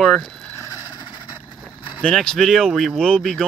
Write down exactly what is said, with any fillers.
For the next video, we will be going